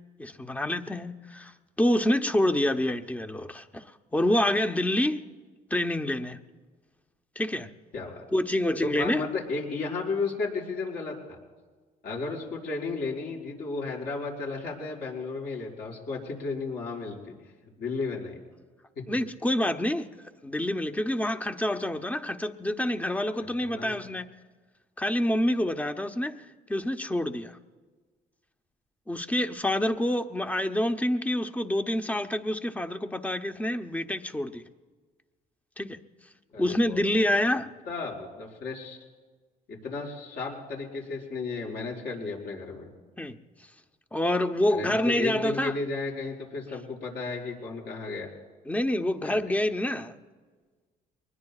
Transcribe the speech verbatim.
इसमें बना लेते हैं। तो उसने छोड़ दिया वी आई टी वेलोर और वो आ गया दिल्ली ट्रेनिंग लेने, ठीक है, क्या बात है। कोचिंग वोचिंग तो लेने। मतलब एक यहाँ पे भी उसका डिसीजन गलत था। अगर उसको ट्रेनिंग लेनी ही थी तो वो हैदराबाद चला जाता है, बेंगलोर में ही लेता, उसको अच्छी ट्रेनिंग वहां मिलती, दिल्ली में नहीं। नहीं कोई बात नहीं, दिल्ली में ले, क्योंकि वहां खर्चा वर्चा होता ना, खर्चा तो देता नहीं, घर वालों को तो नहीं बताया उसने, खाली मम्मी को बताया था उसने कि उसने छोड़ दिया। उसके फादर को आई डोंट थिंक कि उसको दो तीन साल तक भी उसके फादर को पता है कि इसने बीटेक छोड़ दी, ठीक है। उसने दिल्ली आया, मतलब फ्रेश, इतना शार्प तरीके से इसने ये मैनेज कर लिया अपने घर में। और वो घर नहीं जाता था, नहीं जाए कहीं तो फिर सबको पता है कि कौन कहाँ गया। नहीं नहीं वो घर गया ही ना,